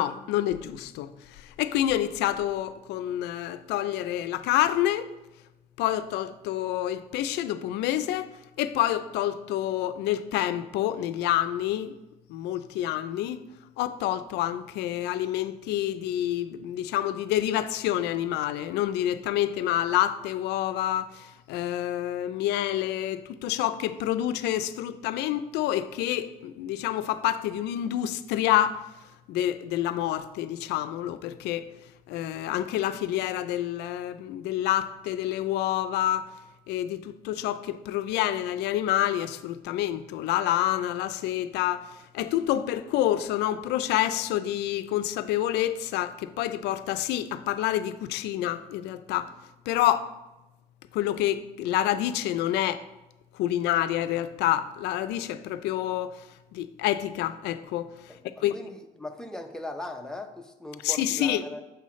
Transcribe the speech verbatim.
no, non è giusto. E quindi ho iniziato con eh, togliere la carne, poi ho tolto il pesce dopo un mese e poi ho tolto nel tempo, negli anni, molti anni, ho tolto anche alimenti di, diciamo, di derivazione animale, non direttamente, ma latte, uova, eh, miele, tutto ciò che produce sfruttamento e che, diciamo, fa parte di un'industria de, della morte, diciamolo, perché eh, anche la filiera del, del latte, delle uova e di tutto ciò che proviene dagli animali è sfruttamento, la lana, la seta, è tutto un percorso, no? Un processo di consapevolezza che poi ti porta sì a parlare di cucina in realtà, però quello che la radice non è culinaria in realtà, la radice è proprio di etica, ecco. E quindi, ma quindi anche la lana? Tu non porti sì, sì. Lana?